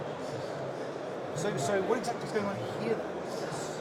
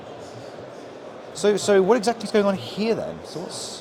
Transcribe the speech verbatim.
So, so what exactly is going on here then? So what's